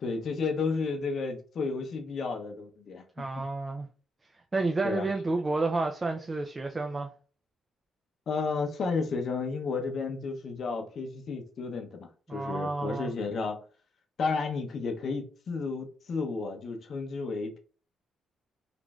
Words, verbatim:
对，这些都是这个做游戏必要的东西。啊，那你在对啊。那边读博的话，算是学生吗？呃，算是学生，英国这边就是叫 PhD student 嘛，就是博士哦学生。当然，你可也可以自自我就称之为